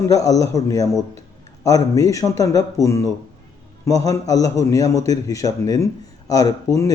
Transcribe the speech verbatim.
আমরা আল্লাহর নিয়ামত আর মেয়ে সন্তানরা পুণ্য। মহান আল্লাহ নিয়ামতের হিসাব নেন আর পুণ্যের